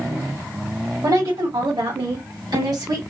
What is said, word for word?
When I get them all about me and their sweet